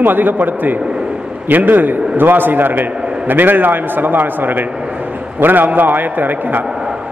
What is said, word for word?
அதிகப்படுத்து என்று துவா செய்தார்கள் நபிகள் நாயகம் ஸல்லல்லாஹு அலைஹி வஸல்லம் அவர்கள். உடனே அல்லாஹ் ஆயத்தை இறக்கினார்.